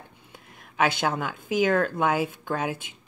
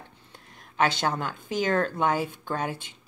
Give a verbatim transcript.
I shall not fear. Life, gratitude,